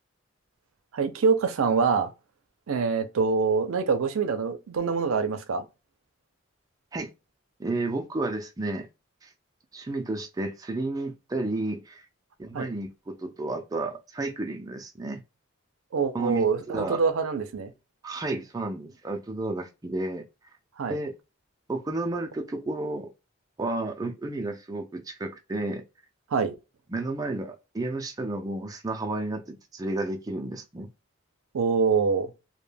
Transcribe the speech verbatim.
はい、清香さんは、えっと、何かご趣味など、どんなものがありますか？はい。えー僕はですね、趣味として釣りに行ったり、はい。山に行くことと、あとはサイクリングですね。この3おー、つが、アウトドア派なんですね。はい、そうなんです。アウトドアが好きで、はい。で、僕の生まれたところは、う海がすごく近くて、はい。目の前が、家の下がもう砂浜になってて釣りができるんですね。おー。